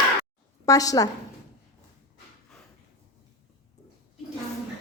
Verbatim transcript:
Başla.